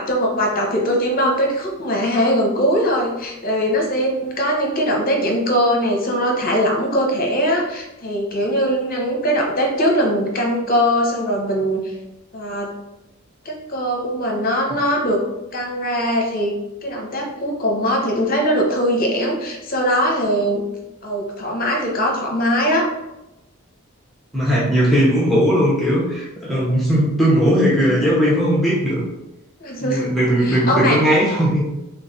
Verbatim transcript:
Trong một bài tập thì tôi chỉ mong cái khúc mà hai gần cuối thôi, thì nó sẽ có những cái động tác giãn cơ này, xong đó thả lỏng cơ thể á. Thì kiểu như những cái động tác trước là mình căng cơ, xong rồi mình uh, các cơ của mình nó nó được căng ra, thì cái động tác cuối cùng á thì tôi thấy nó được thư giãn. Sau đó thì uh, thoải mái thì có thoải mái á. Mà nhiều khi muốn ngủ luôn, kiểu uh, tôi ngủ thì giáo viên cũng không biết được. Đừng đừng đừng, đừng có ngáy thôi.